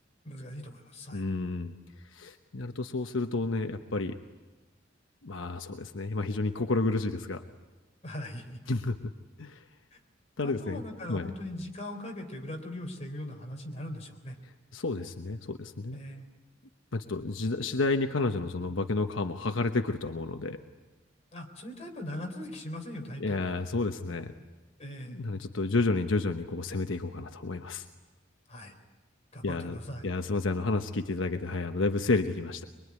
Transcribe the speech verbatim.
難しいと思います。うーはい。ん。なるとそうするとね、やっぱり、まあ、そうですね、今非常に心苦しいですが。はい。ただですね、あとはだからはい。本当に時間をかけて裏取りをしていくような話になるんでしょうね。そうですね、そうですね。えまあ、ちょっとじだ次第に彼女のその化けの皮も剥かれてくるとは思うので、ーあ、そういうタイプは長続きしませんよ、大抵。いやー、そうですね。なのでえちょっと徐々に徐々にここ攻めていこうかなと思います。ーはい。頑張っいや、あの、てください。いや、すみません、あの話聞いていただけて、はい、あの、だいぶ整理できました。